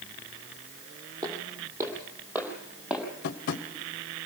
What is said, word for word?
(no speech)